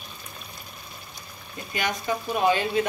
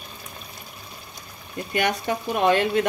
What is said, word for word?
ये प्याज का पूरा ऑयल विदाउट